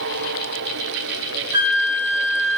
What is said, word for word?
(no speech)